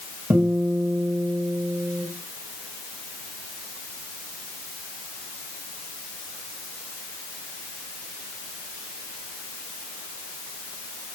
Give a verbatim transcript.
(no speech)